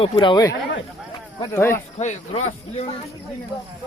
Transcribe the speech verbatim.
पूरा हुए